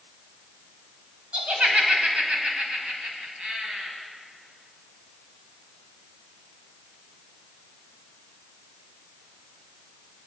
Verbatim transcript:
(no speech)